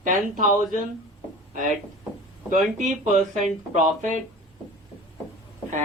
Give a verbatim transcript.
ten thousand at twenty percent profit